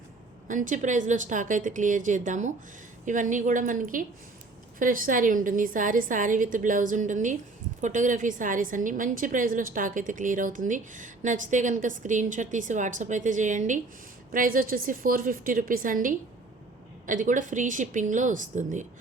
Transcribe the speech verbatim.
మంచి ప్రైస్లో స్టాక్ అయితే క్లియర్ చేద్దాము. ఇవన్నీ కూడా మనకి ఫ్రెష్ శారీ ఉంటుంది. శారీ శారీ విత్ బ్లౌజ్ ఉంటుంది. ఫోటోగ్రఫీ శారీస్ అన్నీ మంచి ప్రైస్లో స్టాక్ అయితే క్లియర్ అవుతుంది. నచ్చితే కనుక స్క్రీన్ షాట్ తీసి వాట్సాప్ అయితే చేయండి. ప్రైస్ వచ్చేసి ఫోర్ ఫిఫ్టీ రూపీస్ అండి. అది కూడా ఫ్రీ షిప్పింగ్లో వస్తుంది.